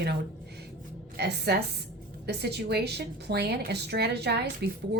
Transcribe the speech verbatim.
you know, assess the situation, plan and strategize before